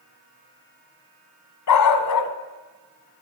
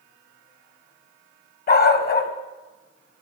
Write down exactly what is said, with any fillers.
(no speech)